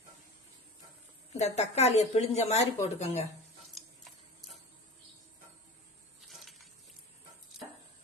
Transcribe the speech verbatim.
இந்த தக்காளியை பிழிஞ்ச மாதிரி போட்டுக்கோங்க.